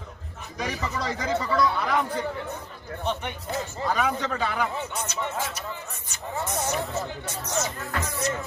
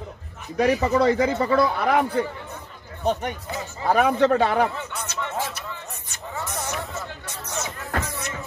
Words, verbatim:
इधर ही पकड़ो, इधर ही पकड़ो, आराम से, आराम से बेटा, आराम।